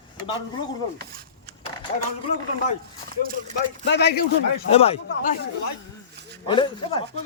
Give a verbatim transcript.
মানুষগুলো করুন ভাই, মানুষগুলো করুন ভাই, ভাই ভাই কে উঠুন, এ ভাই ভাই